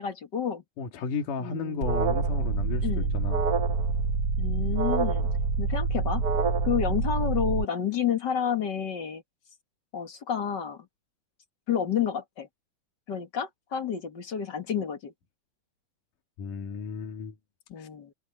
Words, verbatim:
가지고 어 자기가 하는 음. 거 영상으로 남길 수도 음. 있잖아. 음. 근데 생각해 봐. 그 영상으로 남기는 사람의 어 수가 별로 없는 것 같아. 그러니까 사람들이 이제 물속에서 안 찍는 거지. 음. 음.